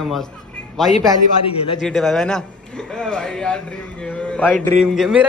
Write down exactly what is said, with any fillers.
मस्त भाई, पहली बार ही खेला जी टी फाइव है ना भाई यार, ड्रीम गेम भाई, ड्रीम गेम मेरा।